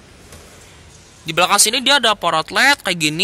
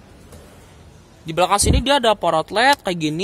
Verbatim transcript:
Di belakang sini dia ada power outlet kayak gini.